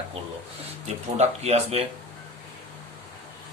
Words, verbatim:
করলো যে প্রোডাক্ট কি আসবে